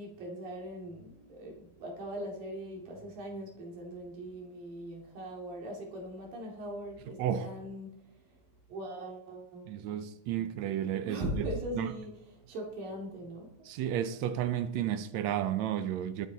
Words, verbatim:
Y pensar en, eh, acaba la serie y pasas años pensando en Jimmy y en Howard. Así cuando matan a Howard Oh, están, wow, eso es increíble. Es, es- es no, así choqueante, ¿no? sí, es totalmente inesperado, ¿no? Yo, yo